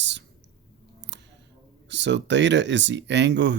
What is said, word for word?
So theta is the angle